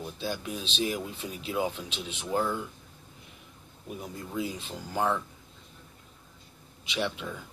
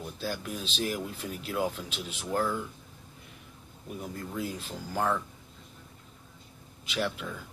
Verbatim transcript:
With that being said, we finna get off into this word. We're going to be reading from Mark chapter